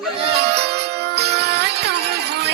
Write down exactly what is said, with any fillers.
(no speech)